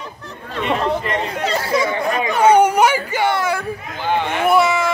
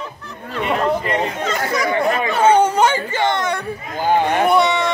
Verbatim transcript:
Oh my God! Wow. Wow.